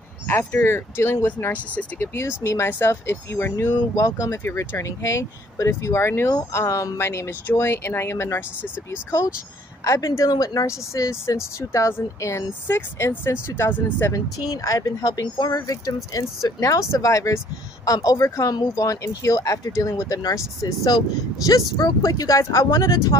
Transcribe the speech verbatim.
after dealing with narcissistic abuse, me, myself, if you are new, welcome. If you're returning, hey. But if you are new, um, my name is Joy, and I am a narcissist abuse coach. I've been dealing with narcissists since two thousand six, and since two thousand seventeen, I've been helping former victims and now survivors um, overcome, move on, and heal after dealing with a narcissist. So just real quick, you guys, I wanted to talk